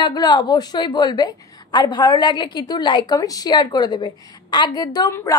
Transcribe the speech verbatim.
লাগলে অবশ্যই বলবে, আর ভালো লাগলে কিন্তু লাইক কমেন্ট শেয়ার করে দেবে। একদম